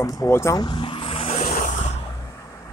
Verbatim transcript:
from Howell Town.